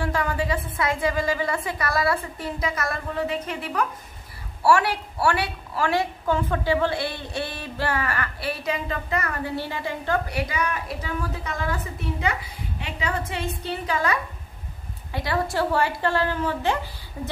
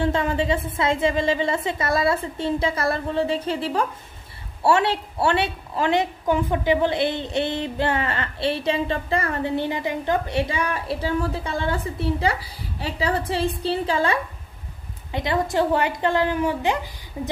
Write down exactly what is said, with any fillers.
কিন্তু আমাদের কাছে সাইজ অ্যাভেলেবেল আছে, কালার আছে তিনটা, কালারগুলো দেখিয়ে দিব। অনেক অনেক অনেক কমফোর্টেবল এই এই এই ট্যাঙ্ক টপটা, আমাদের নীনা ট্যাঙ্ক টপ। এটা এটার মধ্যে কালার আছে তিনটা, একটা হচ্ছে স্কিন কালার, এটা হচ্ছে হোয়াইট কালারের মধ্যে।